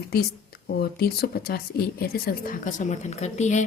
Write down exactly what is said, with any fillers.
तीस और तीन सौ पचास ए ऐसे संस्था का समर्थन करती है।